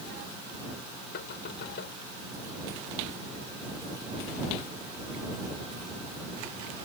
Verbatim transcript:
(no speech)